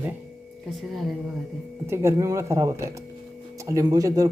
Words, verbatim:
कसे झाले बघा ते ते गरमीमुळे खराब होत आहेत. लिंबूचे दर